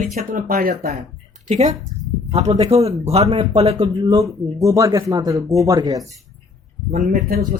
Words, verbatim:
क्षेत्र में पाया जाता है। ठीक है, आप लोग देखो घर में पहले को लोग गोबर गैस मानते थे, गोबर गैस मन में थे, उसमें